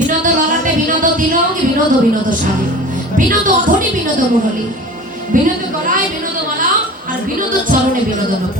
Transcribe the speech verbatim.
বিনোদ ললাটে বিনোদ তিলক বিনোদ বিনোদ সাহে বিনোদ অধনি বিনোদ মুরলী বিনোদ গলায় বিনোদ মালা আর বিনোদ চরণে বিনোদ